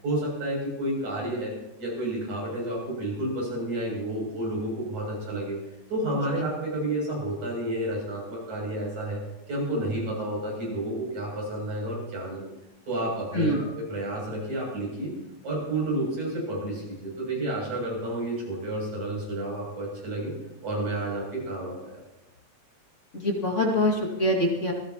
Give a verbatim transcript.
हो सकता है कि कोई कार्य है या कोई लिखावट है जो आपको बिल्कुल पसंद नहीं आई, वो वो लोगों को बहुत अच्छा लगे। तो हमारे हाथ में कभी ऐसा होता नहीं है, रचनात्मक कार्य ऐसा है कि हमको नहीं पता होता कि लोगों को क्या पसंद आएगा और क्या नहीं। तो आप अपने हुँ, आप पे प्रयास रखिए, आप लिखिए और पूर्ण रूप से उसे पब्लिश कीजिए। तो देखिए आशा करता हूँ ये छोटे और सरल सुझाव आपको अच्छे लगे और मैं आज आपके काम आ पाया। जी बहुत-बहुत शुक्रिया देखिए